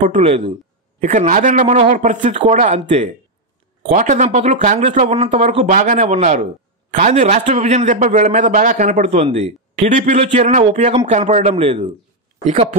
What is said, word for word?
పట్టులేదు. ఇక నాదెండ్ల మనోహర్ పరిస్థితి కూడా అంతే. కోట దంపతులు కాంగ్రెస్లో ఉన్నంత వరకు బాగానే ఉన్నారు. కానీ రాష్ట్ర విభజన దెబ్బ వీళ్ల మీద బాగా కనపడుతోంది. టీడీపీలో చేరిన ఉపయోగం కనపడడం లేదు. ఇక